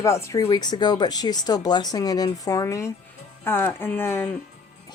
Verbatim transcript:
about three weeks ago, but she's still blessing it in for me. Uh, and then